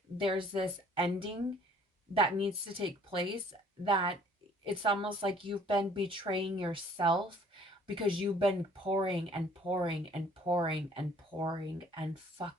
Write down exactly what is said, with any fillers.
there's this ending that needs to take place, that it's almost like you've been betraying yourself because you've been pouring and pouring and pouring and pouring and fucking